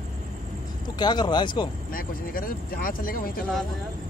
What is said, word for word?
तो क्या कर रहा है इसको? मैं कुछ नहीं कर रहा, जहाँ चलेगा वहीं चला।